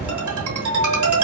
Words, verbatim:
(no speech)